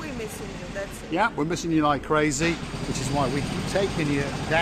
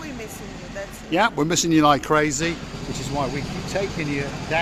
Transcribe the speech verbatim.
We're missing you, that's it. Yeah, we're missing you like crazy, which is why we keep taking you down.